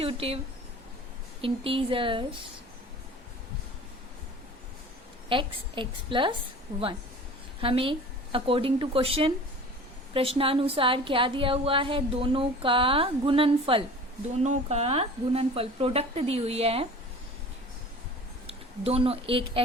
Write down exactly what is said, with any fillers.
Consecutive integers x x plus one. हमें according to question प्रश्नानुसार क्या दिया हुआ है, दोनों का गुणनफल, दोनों का गुणनफल प्रोडक्ट दी हुई है, दोनों एक